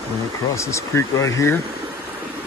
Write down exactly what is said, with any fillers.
Going across this creek right here.